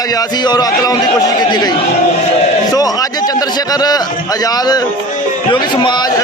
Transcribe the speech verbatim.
ਗਿਆ ਸੀ ਔਰ ਅੱਗ ਲਾਉਣ ਦੀ ਕੋਸ਼ਿਸ਼ ਕੀਤੀ ਗਈ। ਸੋ ਅੱਜ ਚੰਦਰ ਸ਼ੇਖਰ ਆਜ਼ਾਦ ਜੋ ਕਿ ਸਮਾਜ